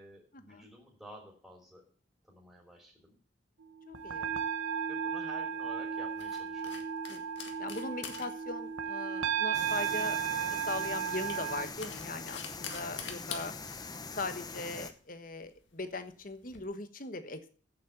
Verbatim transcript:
Hı hı. vücudumu daha da fazla tanımaya başladım. Çok iyi. Ve bunu her gün olarak yapmaya çalışıyorum. Hımm. Yani bunun meditasyon aaa, na fayda sağlayan bir yanı da var, değil mi? Yani aslında yoga sadece, eee, beden için değil, ruh için de bir eks